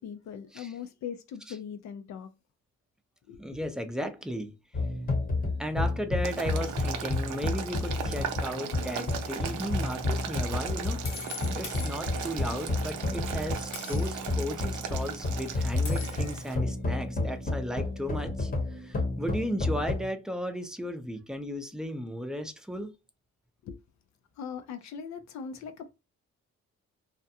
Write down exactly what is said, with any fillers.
people a more space to breathe and talk. Yes, exactly. And after that, I was thinking maybe we could check out that the evening markets nearby, you know. It's not too loud, but it has those cozy stalls with handmade things and snacks that I like too much. Would you enjoy that, or is your weekend usually more restful? Uh, actually, that sounds like a